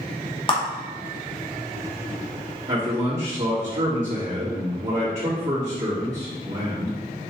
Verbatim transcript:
After lunch, saw a disturbance ahead, and what I took for a disturbance, land,